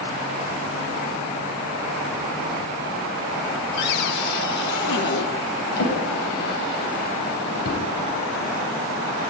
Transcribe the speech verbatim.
(no speech)